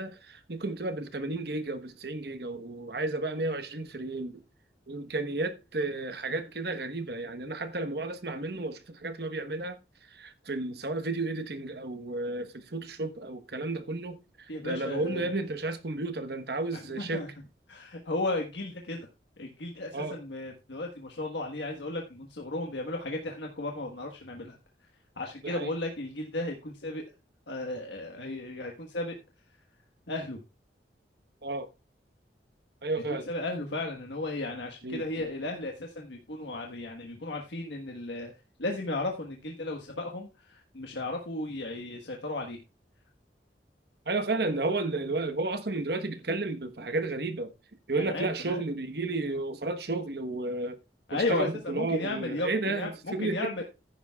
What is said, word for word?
ممكن تبقى بال ثمانين جيجا وبال تسعين جيجا وعايزه بقى مية وعشرين فريم وامكانيات آه، حاجات كده غريبه. يعني انا حتى لما بقعد اسمع منه واشوف الحاجات اللي هو بيعملها في ال- سواء فيديو اديتنج او آه، في الفوتوشوب او الكلام ده كله، يا ده لما بقول له يا ابني باشا. انت مش عايز كمبيوتر، ده انت عاوز شركه. هو الجيل ده كده، الجيل ده اساسا اه م- دلوقتي ما شاء الله عليه، عايز اقول لك من صغرهم بيعملوا حاجات احنا الكبار ما بنعرفش نعملها. عشان ده كده حقيقي. بقول لك الجيل ده هيكون سابق، آه، آه، هي- هيكون سابق اهله، اه ايوه هيكون فعلا. سابق اهله فعلا. ان هو يعني عشان كده مم. هي الاهل اساسا بيكونوا عار- يعني بيكونوا عارفين ان ال- لازم يعرفوا ان الجيل ده لو سبقهم مش هيعرفوا ي- يسيطروا عليه. ايوه فعلا، ده هو ال- الو- هو اصلا من دلوقتي بيتكلم في حاجات غريبه. يقول انا لك لا عارف انا عارف شغل بيجي لي اوفرات شغل و... ايوه واشتغل اساسا ممكن ببلان، يعمل ايه يب- ده؟ ممكن يعمل ممكن في يعمل